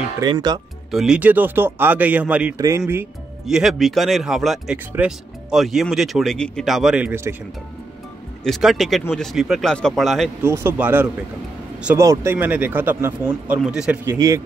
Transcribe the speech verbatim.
Train का। तो लीजिए दोस्तों, आ गई है हमारी ट्रेन भी। ये है बीकानेर हावड़ा एक्सप्रेस और ये मुझे छोड़ेगी इटावा रेलवे स्टेशन तक। इसका टिकट मुझे स्लीपर क्लास का पड़ा है दो सौ बारह रुपये का। सुबह उठते ही मैंने देखा था अपना फ़ोन और मुझे सिर्फ यही एक